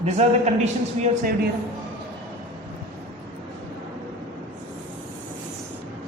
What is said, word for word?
These are the conditions we have saved here.